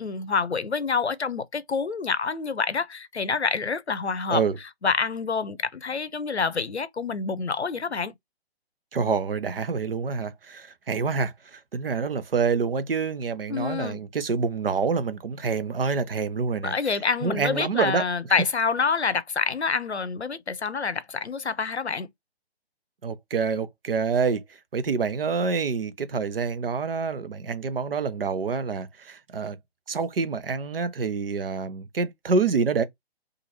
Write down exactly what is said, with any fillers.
ừm, hòa quyện với nhau ở trong một cái cuốn nhỏ như vậy đó, thì nó lại rất là hòa hợp Ừ. và ăn vô mình cảm thấy giống như là vị giác của mình bùng nổ vậy đó bạn. Trời ơi, đã vậy luôn á hả? Hay quá ha! Tính ra rất là phê luôn á chứ, nghe bạn nói là Ừm. cái sự bùng nổ là mình cũng thèm ơi là thèm luôn rồi nè, Bởi vậy ăn muốn mình mới ăn biết lắm rồi đó. là tại sao nó là đặc sản đó, ăn rồi mới biết tại sao nó là đặc sản của Sapa đó bạn. OK, OK. Vậy thì bạn ơi, cái thời gian đó đó là bạn ăn cái món đó lần đầu á là, ờ, sau khi mà ăn á thì, ờ, cái thứ gì nó để